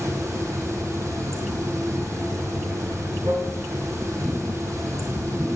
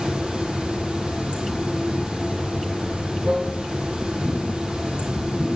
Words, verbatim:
(no speech)